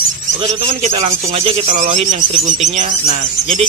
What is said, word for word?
Oke teman-teman, kita langsung aja kita lolohin yang seri guntingnya. Nah, jadi